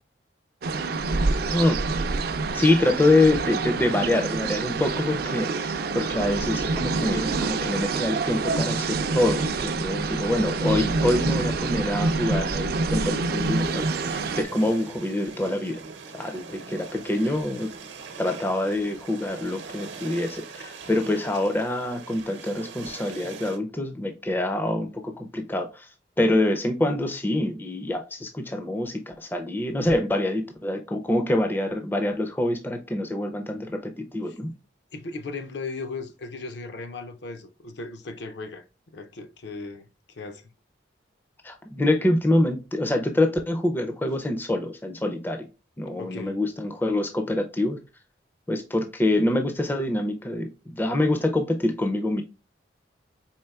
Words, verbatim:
Mm. Sí, trato de, de, de- de variar, de variar un poco porque, porque a veces como que, como que no me queda el tiempo para hacer todo. Entonces digo, bueno, hoy, hoy me voy a poner a jugar con Call of Duty. Es como un hobby de toda la vida. O sea, desde que era pequeño trataba de jugar lo que pudiese. Pero pues ahora con tantas responsabilidades de adultos me queda un poco complicado. Pero de vez en cuando sí, y a veces escuchar música, salir, no sé, variadito, o sea, como, como que variar, variar los hobbies para que no se vuelvan tan repetitivos, ¿no? Y, p- y por ejemplo, de videojuegos, es que yo soy re malo para eso. ¿Usted, usted qué juega? ¿Qué, qué, qué hace? Creo que últimamente, o sea, yo trato de jugar juegos en solo, o sea, en solitario. No, Ok. no me gustan juegos cooperativos, pues porque no me gusta esa dinámica de, ah, me gusta competir conmigo mismo.